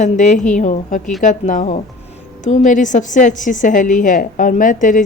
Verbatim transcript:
संदेह ही हो, हकीकत ना हो। तू मेरी सबसे अच्छी सहेली है और मैं तेरे